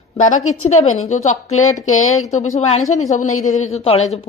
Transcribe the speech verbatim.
बाबा किछि देबेनी जो chocolate cake तो भी सब आनी सब नहीं देदेबे जो तले जो